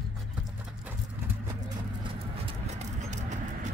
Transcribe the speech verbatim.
(no speech)